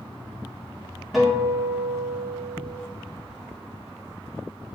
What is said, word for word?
(no speech)